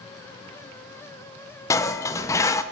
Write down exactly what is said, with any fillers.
(no speech)